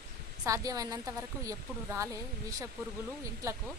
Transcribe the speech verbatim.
సాధ్యమైనంత వరకు ఎప్పుడు రాలే విష పురుగులు ఇంట్లకు.